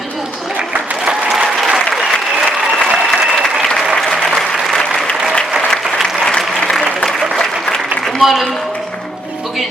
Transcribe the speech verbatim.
Umarım